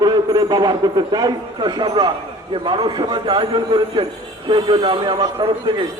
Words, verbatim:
করে ব্যবহার করতে চাই। যে মানব সমাজ আয়োজন করেছেন সেই জন্য আমি আমার তরফ থেকে